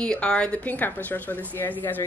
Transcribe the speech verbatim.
We are the Pink Conference Rush for this year, as you guys already